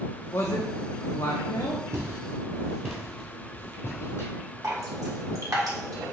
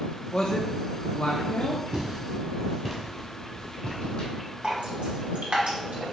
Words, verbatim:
Was it blackmail?